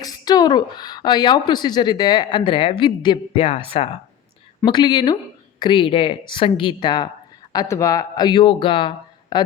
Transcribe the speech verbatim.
Next ಅವರು ಯಾವ procedure ಇದೆ ಅಂದರೆ ವಿದ್ಯಾಭ್ಯಾಸ. ಮಕ್ಕಳಿಗೇನು ಕ್ರೀಡೆ, ಸಂಗೀತ ಅಥವಾ ಯೋಗ,